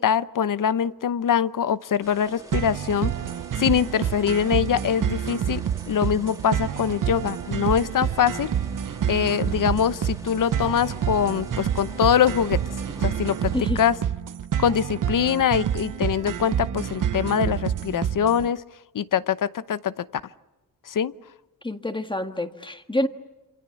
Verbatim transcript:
poner la mente en blanco, observar la respiración sin interferir en ella es difícil. Lo mismo pasa con el yoga, no es tan fácil, eh, digamos, si tú lo tomas con, pues, con todos los juguetes, o sea, si lo practicas con disciplina y, y teniendo en cuenta pues el tema de las respiraciones y ta ta ta ta ta ta ta, ta, ¿sí? Qué interesante. Yo